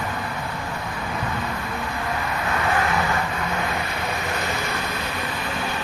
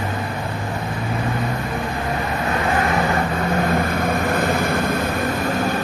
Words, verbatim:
(no speech)